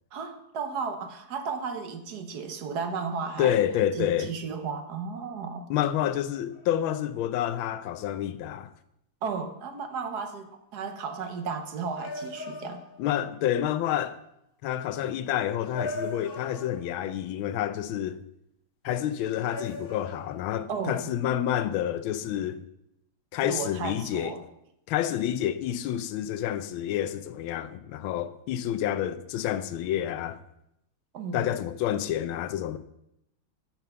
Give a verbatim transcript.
啊，动画啊，它动画就是一季结束，但漫画还对对继继对，续画哦。漫画就是动画是播到他考上立达，嗯，那漫漫画是他考上艺大之后还继续这样。漫对漫画他考上艺大以后，他还是会他还是很压抑，因为他就是还是觉得他自己不够好，然后他是嗯，慢慢的就是开始自我探理解。索。开始理解艺术师这项职业是怎么样，然后艺术家的这项职业啊，大家怎嗯，么赚钱啊，这种